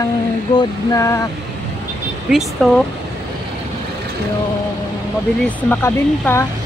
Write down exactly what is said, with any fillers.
Ang good na pisto, yung mabilis makabinta.